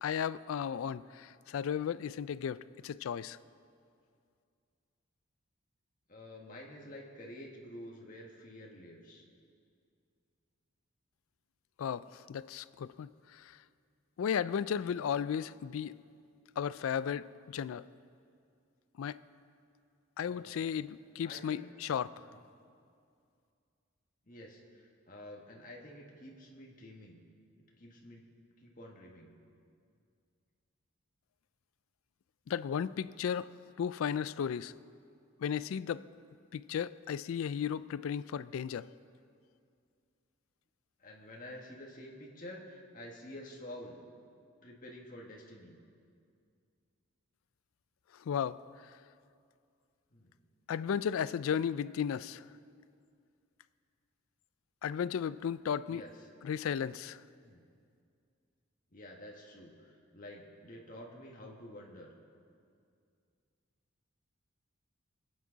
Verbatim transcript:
I have uh, one. Survival isn't a gift, it's a choice. Uh, mine is like courage grows where fear lives. Wow, that's good one. Why adventure will always be our favorite genre. My, I would say it I keeps me think, sharp. yes, uh, and I think it keeps me dreaming. It keeps me keep on dreaming. That one picture, two final stories. When I see the picture, I see a hero preparing for danger. And when I see the same picture, I see a soul preparing for destiny. Wow. Adventure as a journey within us. Adventure Webtoon taught me Yes. resilience. Hmm. Yeah, that's true. Like they taught me how to wonder.